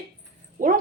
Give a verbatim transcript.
ওরকম